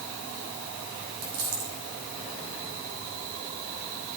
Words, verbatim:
(no speech)